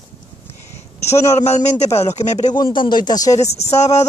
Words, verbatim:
Yo normalmente, para los que me preguntan, doy talleres sábado